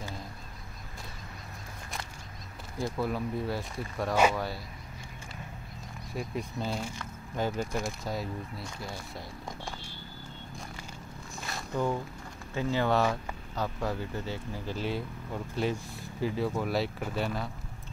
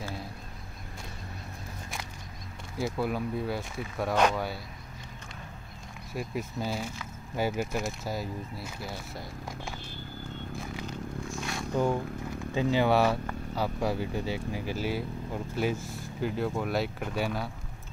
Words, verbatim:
ये कॉलम भी व्यवस्थित भरा हुआ है, सिर्फ इसमें वाइब्रेटर अच्छा है, यूज़ नहीं किया है शायद। तो धन्यवाद आपका वीडियो देखने के लिए, और प्लीज़ वीडियो को लाइक कर देना।